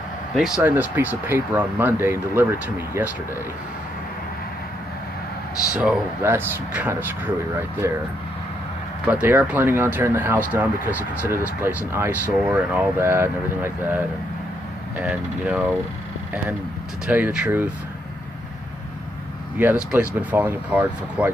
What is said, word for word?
They signed this piece of paper on Monday and delivered it to me yesterday. So that's kind of screwy right there. But they are planning on tearing the house down because they consider this place an eyesore and all that and everything like that. And, and you know, and to tell you the truth, yeah, this place has been falling apart for quite